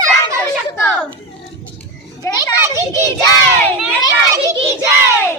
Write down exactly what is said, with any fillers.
करू शकतो. नेताजी की जय, नेताजी की जय.